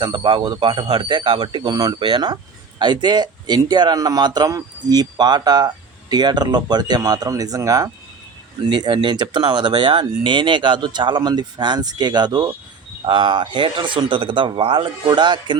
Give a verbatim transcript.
పరిస్థితి అంత బాగోదు పాట పాడితే, కాబట్టి గమ్మున ఉండిపోయాను. అయితే ఎన్టీఆర్ అన్న మాత్రం ఈ పాట థియేటర్లో పడితే మాత్రం నిజంగా నేను చెప్తున్నా కదా భయ్య, నేనే కాదు చాలామంది ఫ్యాన్స్కే కాదు, హేటర్స్ ఉంటుంది కదా వాళ్ళకి కూడా కింద